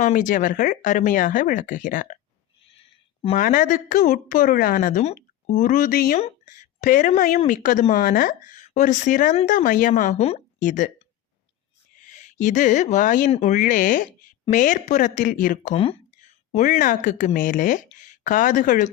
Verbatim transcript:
சுவாமிஜி அவர்கள் அருமையாக விளக்குகிறார். மனதுக்கு உட்பொருளானதும் உறுதியும் பெருமையும் மிக்கதுமான ஒரு சிறந்த மையமாகும் இது. இது வாயின் உள்ளே மேற்புறத்தில் இருக்கும், உள்நாக்குக்கு மேலே, காதுகளுக்கு